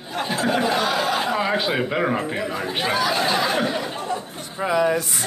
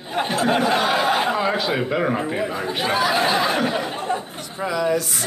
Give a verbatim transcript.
Oh, actually, it better not be about yourself. Surprise.